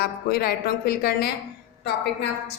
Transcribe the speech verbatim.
आपको ये right wrong fill करने हैं। टॉपिक में आप